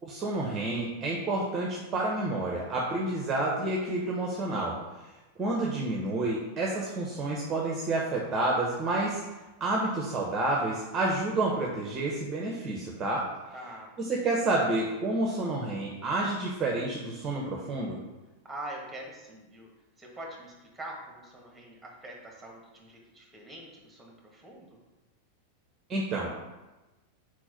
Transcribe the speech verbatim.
O sono REM é importante para a memória, aprendizado e equilíbrio emocional. Quando diminui, essas funções podem ser afetadas, mas hábitos saudáveis ajudam a proteger esse benefício, tá? Ah, Você quer saber como o sono REM age diferente do sono profundo? ah, eu quero sim, viu? Você pode me explicar como o sono REM afeta a saúde de um jeito diferente do sono profundo? Então,